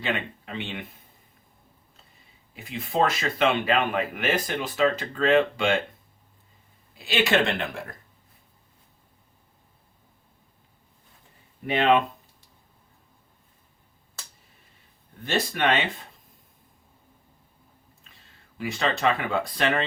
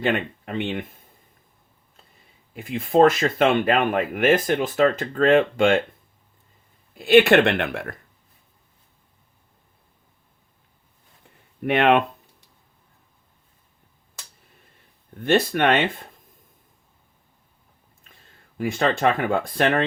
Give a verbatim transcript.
gonna, I mean, if you force your thumb down like this, it'll start to grip, but it could have been done better. Now, this knife, when you start talking about centering,